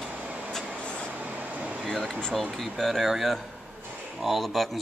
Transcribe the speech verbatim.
Here, the control keypad area, all the buttons